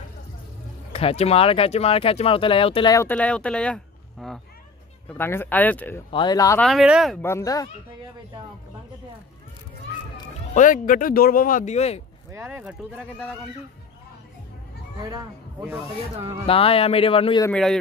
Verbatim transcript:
खिच मार खिच मार खिच मार उत्ते ले जा उत्ते ले जा उत्ते ले जा उत्ते ले जा हाँ पतंग अरे लाता ना मेरे बंद ओए गट्टू दौड़ बहुत मारदी ओए यार गट्टू तेरा कितना दा काम सी तां यार मेरे वन नूं जद मेरा